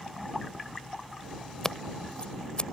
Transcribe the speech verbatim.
(no speech)